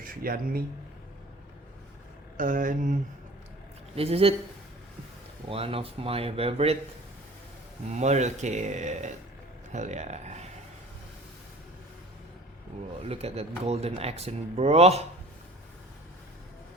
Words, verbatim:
Yanmi. And this is it. One of my favorite model kit. Hell yeah. Whoa, look at that golden accent, bro.